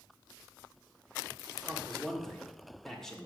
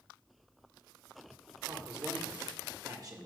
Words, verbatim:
After one action.